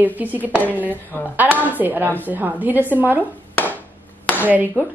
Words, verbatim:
किसी के पैर में लगे। हाँ। आराम से आराम से, हाँ धीरे से मारो। Very good.